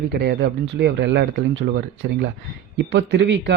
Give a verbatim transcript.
கிடையாது அப்படின்னு சொல்லி அவர் எல்லா இடத்துலையும் சொல்லுவார். சரிங்களா? இப்போ திருவிக